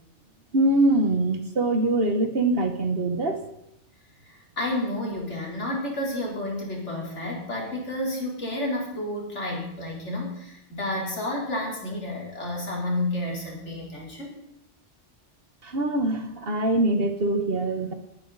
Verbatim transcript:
Hmm, so you really think I can do this? I know you can, not because you're going to be perfect, but because you care enough to try. Like, you know, that's all plants needed. Uh, someone who cares and pay attention. I needed to hear that.